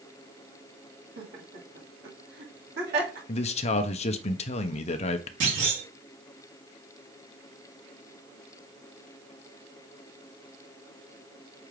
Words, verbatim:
This child has just been telling me that I have to...